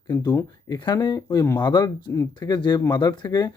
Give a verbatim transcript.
কিন্তু এখানে ওই মাদার থেকে যে মাদার থেকে